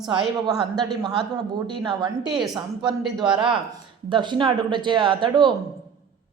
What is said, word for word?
సాయిబాబా అంతటి మహాత్ముడు పుట్టిన వంటి సంపన్నుడి ద్వారా దక్షిణ అడుగుటచే అతడు